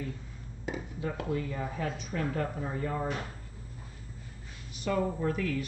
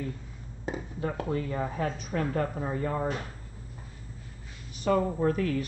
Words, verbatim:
that we uh, had trimmed up in our yard. So were these.